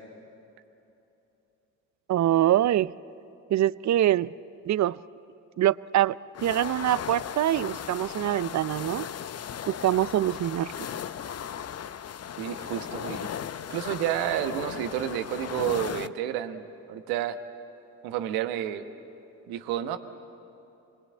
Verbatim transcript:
Ay, pues es que, digo, lo ab cierran una puerta y buscamos una ventana, ¿no? Buscamos solucionar. Sí, justo, güey. Incluso ya algunos editores de código lo integran. Ahorita un familiar me dijo, no,